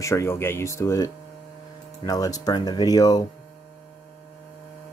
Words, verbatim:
I'm sure you'll get used to it. Now let's burn the video.